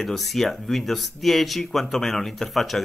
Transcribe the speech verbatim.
sia Windows dieci, quantomeno l'interfaccia